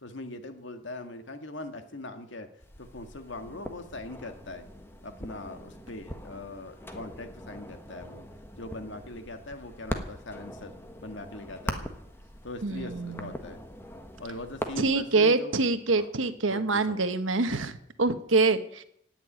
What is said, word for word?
तो उसमें ये तक बोलता है आमिर खान कि तुम्हारा टैक्सी नाम क्या है, तो फुनसुक वांगडू वो साइन करता है अपना उस पर कॉन्ट्रैक्ट साइन करता है, वो जो बनवा के लेके आता है वो क्या नाम होता है साइलेंसर बनवा के लेके आता है, तो इसलिए उसका होता है। और वो तो ठीक है ठीक है ठीक है मान गई मैं ओके।